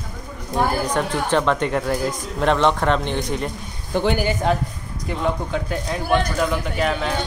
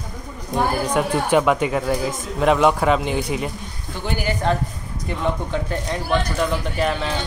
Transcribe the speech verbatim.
देखिए सब चुपचाप बातें कर रहे हैं गाइस। मेरा ब्लॉग ख़राब नहीं हुआ इसीलिए। तो कोई नहीं गाइस, आज के ब्लॉग को करते हैं एंड। बहुत छोटा ब्लॉग था क्या, मैं